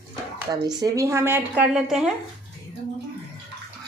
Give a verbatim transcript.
तब इसे भी हम ऐड कर लेते हैं।